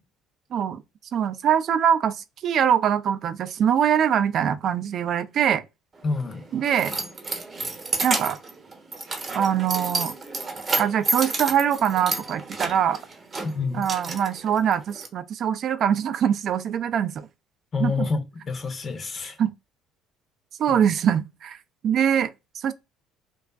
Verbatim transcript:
そう、そう、最初なんかスキーやろうかなと思ったら、じゃあスノボやればみたいな感じで言われて、はい。で、なんか、あの、あ、じゃあ教室入ろうかなとか言ってたら、うん。あ、まあ、しょうがない。私、私が教えるかみたいな感じで教えてくれたんですよ。おー、優しいです。そうです。で、そ